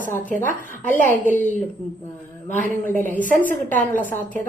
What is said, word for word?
സാധ്യത, അല്ലെങ്കിൽ വാഹനങ്ങളുടെ ലൈസൻസ് കിട്ടാനുള്ള സാധ്യത